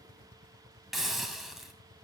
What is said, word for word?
(no speech)